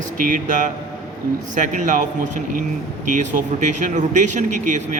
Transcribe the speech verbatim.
state the second law of motion in case of rotation. rotation के case में